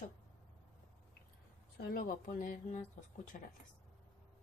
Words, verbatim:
Solo voy a poner unas dos cucharadas.